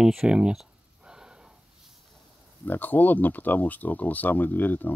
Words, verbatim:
Ничего им нет. Так холодно, потому что около самой двери там